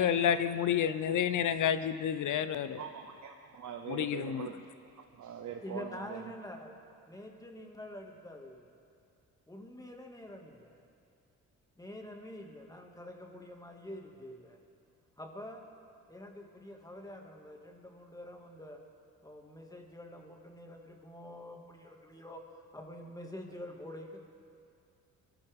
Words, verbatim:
எல்லாடி முடி நிறைய நேரம் காய்ச்சிட்டு இருக்கிறார் முடிக்கிறது உங்களுக்கு. நேற்று நீங்கள் எடுத்தது உண்மையில நேரம் இல்லை, நேரமே இல்லை, நான் கதைக்கக்கூடிய மாதிரியே இருக்கு இல்லை. அப்போ எனக்கு பெரிய கவலையாக இருந்தது. ரெண்டு மூணு நேரம் அந்த மெசேஜ்களில் போட்டு நேரம் திருப்பமோ முடியோ அப்படி மெசேஜ்கள் போடைக்கு